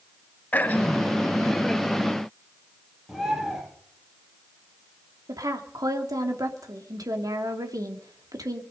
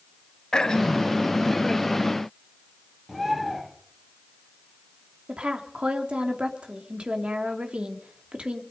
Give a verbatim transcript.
The path coiled down abruptly into a narrow ravine between